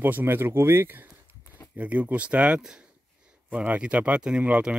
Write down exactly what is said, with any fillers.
Poso un metre cúbic i aquí al costat, bueno, aquí tapat tenim l'altre